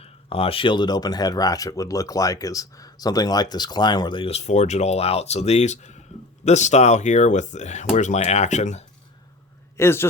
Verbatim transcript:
uh, shielded open head ratchet would look like, is something like this Klein, where they just forge it all out. So these, this style here with, where's my action, is just